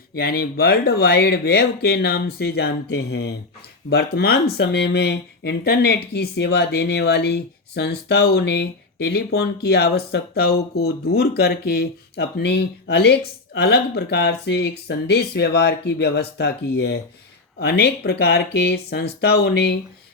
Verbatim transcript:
यानी world wide web के नाम से जानते हैं। वर्तमान समय में इंटरनेट की सेवा देने वाली संस्थाओं ने टेलीफोन की आवश्यकताओं को दूर करके अपनी अलग अलग प्रकार से एक संदेश व्यवहार की व्यवस्था की है। अनेक प्रकार के संस्थाओं ने